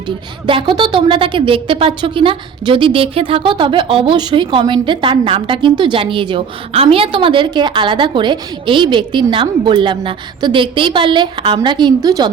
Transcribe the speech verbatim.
देखो तो তোমরা তাকে দেখতে পাচ্ছ কিনা, যদি দেখে থাকো তবে অবশ্যই কমেন্টে তার নামটা কিন্তু জানিয়ে যেও। আমি আর তোমাদেরকে আলাদা করে এই ব্যক্তির নাম বললাম না। তো দেখতেই পারলে আমরা কিন্তু